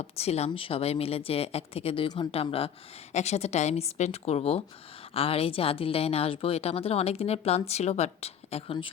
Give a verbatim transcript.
ভাবছিলাম সবাই মিলে যে এক থেকে দুই ঘন্টা আমরা একসাথে টাইম স্পেন্ড করব আর এই যে আদিল লাইনে আসবো। এটা আমাদের অনেক দিনের প্ল্যান ছিল, বাট এখন